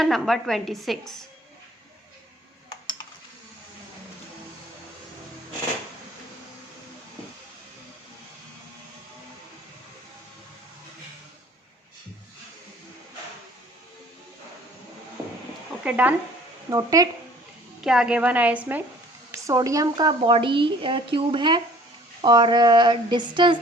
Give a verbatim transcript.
number twenty-six. Okay done, noted. क्या given है इसमें? सोडियम का बॉडी क्यूब है और डिस्टेंस